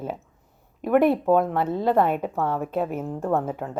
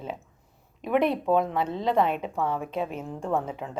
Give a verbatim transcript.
ഇവിടെ ഇപ്പോൾ നല്ലതായിട്ട് പാവയ്ക്ക വെന്ത് വന്നിട്ടുണ്ട്.